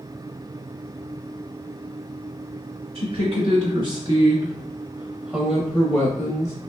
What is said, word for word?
She picketed her steed, hung up her weapons,